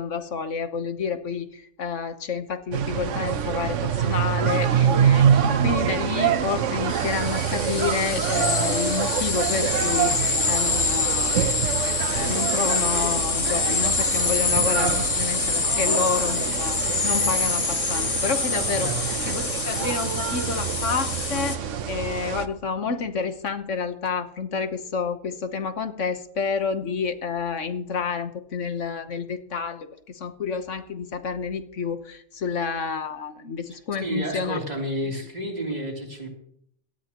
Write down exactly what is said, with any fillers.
da soli, eh, voglio dire, poi eh, c'è infatti difficoltà nel trovare personale, e quindi da lì forse inizieranno a capire eh, il motivo per cui eh, non trovano giovani, non perché non vogliono lavorare, semplicemente perché loro non pagano abbastanza. Però qui davvero che questo aprire un capitolo a parte. Eh, guarda, è stato molto interessante in realtà affrontare questo, questo tema con te. Spero di eh, entrare un po' più nel, nel dettaglio, perché sono curiosa anche di saperne di più sulla, invece su come Sì, funziona. ascoltami, scrivimi e ci ci